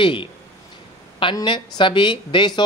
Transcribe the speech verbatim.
अन्य सभी देशों